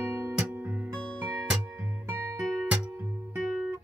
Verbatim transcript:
(no speech)